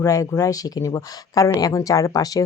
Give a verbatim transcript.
ঘুরায় ঘুরায় শিখে নেব, কারণ এখন চারপাশে